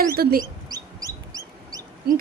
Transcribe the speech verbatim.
వెళ్తుంది.